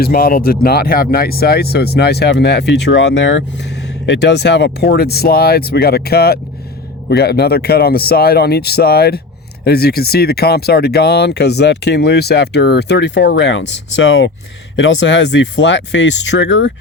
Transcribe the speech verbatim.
This model did not have night sight, so it's nice having that feature on there. It does have a ported slide, so we got a cut. We got another cut on the side on each side. As you can see, the comp's already gone because that came loose after thirty-four rounds. So it also has the flat face trigger.